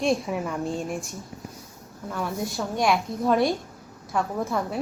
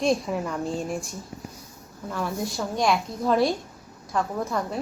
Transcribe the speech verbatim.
এখানে নামিয়ে এনেছি। আমাদের সঙ্গে একই ঘরেই ঠাকুরও থাকবেন।